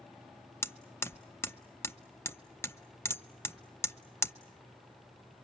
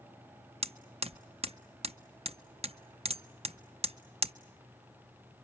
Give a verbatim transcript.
(no speech)